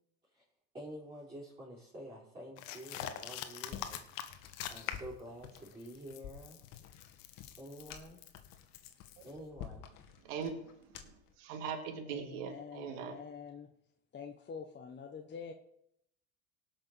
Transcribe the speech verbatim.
Anyone just want to say I thank you, I love you, I'm so glad to be here. Anyone? Anyone? I'm, I'm happy to be here. Amen. Amen. Thankful for another day.